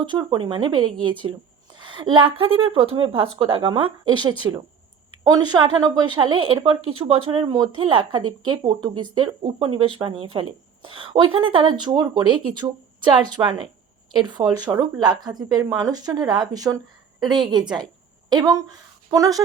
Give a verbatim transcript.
প্রচুর পরিমাণে বেড়ে গিয়েছিল। লাক্ষাদ্বীপে প্রথমে ভাস্কো দা গামা এসেছিল উনিশশো আটানব্বই সালে। এরপর কিছু বছরের মধ্যে লাক্ষাদ্বীপকে পর্তুগিজদের উপনিবেশ বানিয়ে ফেলে। ওইখানে তারা জোর করে কিছু চার্চ বানায়। এর ফলস্বরূপ লাক্ষাদ্বীপের মানুষজনেরা ভীষণ রেগে যায় এবং পনেরোশো